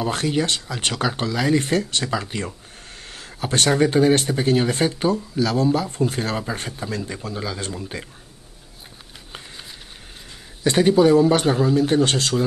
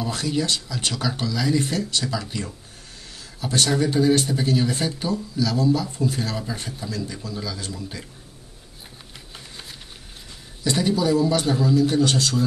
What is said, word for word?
lavavajillas, al chocar con la hélice, se partió. A pesar de tener este pequeño defecto, la bomba funcionaba perfectamente cuando la desmonté. Este tipo de bombas normalmente no se suelen